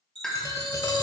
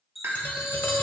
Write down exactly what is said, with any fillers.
(no speech)